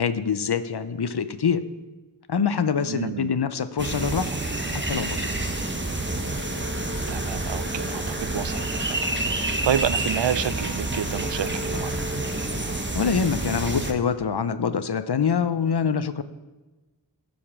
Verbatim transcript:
هادي بالذات يعني بيفرق كتير. أهم حاجة بس إنك تدّي إمم. لنفسك فرصة للراحة حتى لو بسيطة. تمام أوي كده أعتقد وصلت الفكرة. طيب أنا في النهاية شاكر ليك جدًا وشاكر لوقتك. ولا يهمك يعني أنا موجود في أي وقت لو عندك برضه أسئلة تانية ويعني لا شكر